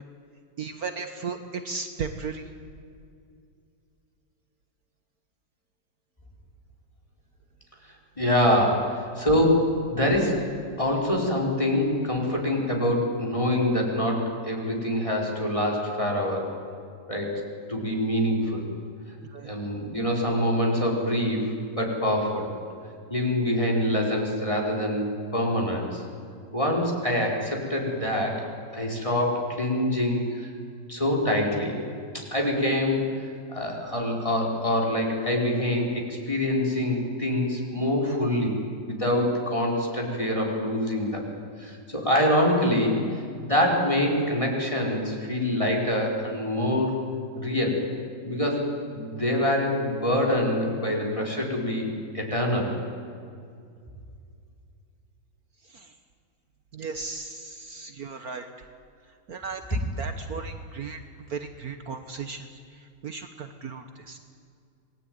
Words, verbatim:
even if uh, it's temporary. Yeah. So there is also something comforting about knowing that not everything has to last forever, right? To be meaningful. Um, you know, some moments are brief but powerful, leaving behind lessons rather than permanence. Once I accepted that, I stopped clinging so tightly. I became, uh, or, or, or like I began experiencing things more fully without the constant fear of losing them. So, ironically, that made connections feel lighter and more real because they weren't burdened by the pressure to be eternal. Yes, you're right. And I think that's for a great, very great conversation. We should conclude this.